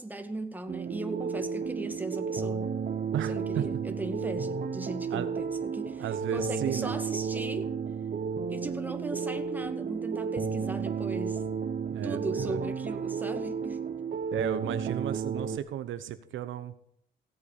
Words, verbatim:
capacidade mental, né? E eu confesso que eu queria ser essa pessoa. Eu não queria. Eu tenho inveja de gente que não pensa. Que às vezes consegue sim, só né? assistir e, tipo, não pensar em nada. Não tentar pesquisar depois é, tudo sobre aquilo, sabe? É, eu imagino, mas não sei como deve ser, porque eu não...